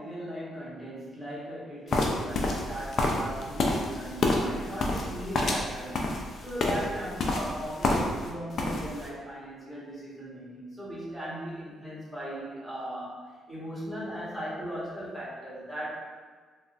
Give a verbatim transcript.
real life contents like uh, it shows us that our emotions not fully factor so that um, uh, we don't forget that financial decision making so which can be influenced by uh, emotional and psychological factors that